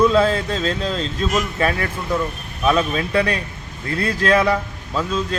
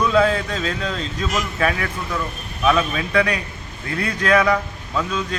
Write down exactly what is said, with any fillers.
అయితే వెళ్ళే eligible candidates ఉంటారో వాళ్ళకు వెంటనే రిలీజ్ చేయాలా, మంజూరు